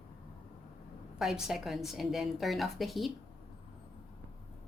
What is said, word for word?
five seconds and then turn off the heat.